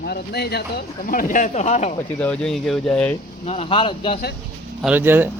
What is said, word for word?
મારો નહીં જાતો તમારો જાય તો હારો. પછી તો જોઈએ કેવું જાય. ના હારો જ જશે. હારો જ જશે.